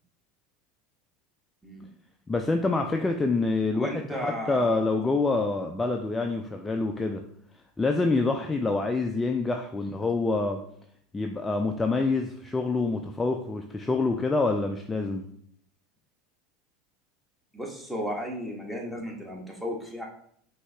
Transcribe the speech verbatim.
بس انت مع فكرة ان الواحد وانت حتى لو جوه بلده يعني وشغال وكده لازم يضحي لو عايز ينجح، وان هو يبقى متميز في شغله ومتفوق في شغله وكده، ولا مش لازم؟ بص، هو اي مجال لازم تبقى متفوق فيه